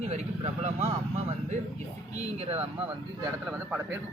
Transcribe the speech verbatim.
இன்னி வரைக்கும் பிரபலமாக அம்மா வந்து எஸ்கிங்கிற அம்மா வந்து இந்த இடத்துல வந்து பல பேருக்கு